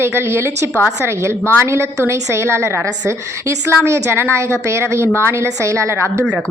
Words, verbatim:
எழுச்சி பாசறையில் மாநில துணை செயலாளர் அரசு இஸ்லாமிய ஜனநாயக பேரவையின் மாநில செயலாளர் அப்துல் ரஹ்மான்